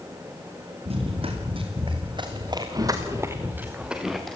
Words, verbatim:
(no speech)